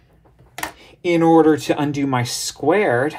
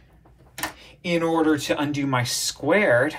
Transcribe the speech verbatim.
In order to undo my squared,